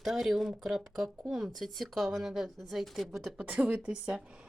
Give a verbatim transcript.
Таріум крапка ком. Це цікаво, треба зайти, буде подивитися.